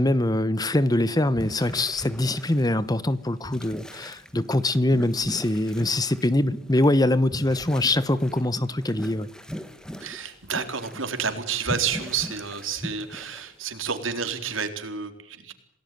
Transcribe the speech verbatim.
même euh, une flemme de les faire, mais c'est vrai que cette discipline elle est importante pour le coup de, de continuer, même si c'est même si c'est pénible. Mais ouais, il y a la motivation à chaque fois qu'on commence un truc à lier. Ouais. D'accord, donc oui, en fait, la motivation, c'est euh, c'est c'est une sorte d'énergie qui va être euh,